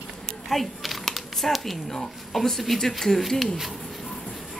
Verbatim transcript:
はい、サーフィンのおむすび作り。